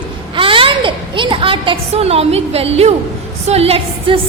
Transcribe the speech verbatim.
and in our taxonomic value. So let's just